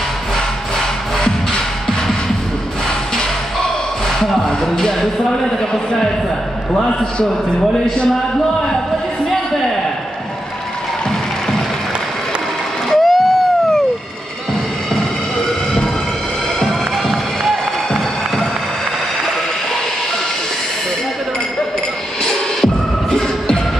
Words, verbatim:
Друзья, быстровле так опускается ласточку, тем более еще на одной. Аплодисменты!